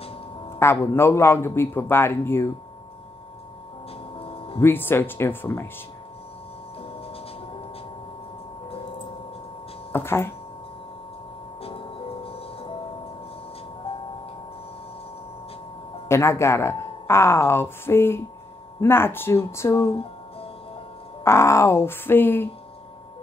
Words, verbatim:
I will no longer be providing you research information. Okay? And I got a, oh, Fee, not you too. Oh, Fee.